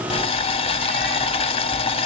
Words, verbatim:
(no speech)